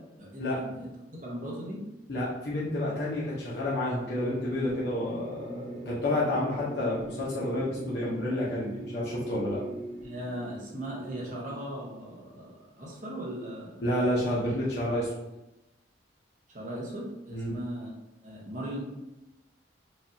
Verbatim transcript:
لأ، قصدك على مراته دي؟ لأ، في بنت بقى تانية كانت شغالة معاهم كده، بنت بيضة كده و كانت طلعت عاملة حتى مسلسل قريب اسمه The Umbrella Academy، مش عارف شُفته والّا لأ؟ هي اسمها هي شعرها اصفر ولا لا، لا، شع بنت شعرها أسود. شعرها اسود؟ إمم. اسمها آه، ماريون.